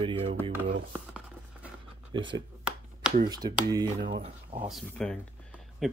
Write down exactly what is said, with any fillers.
video we will, if it proves to be, you know, an awesome thing.